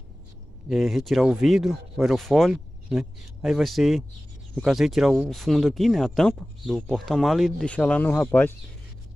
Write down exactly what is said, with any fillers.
é, retirar o vidro, o aerofólio, né? Aí vai ser, no caso, retirar o fundo aqui, né, a tampa do porta-mala e deixar lá no rapaz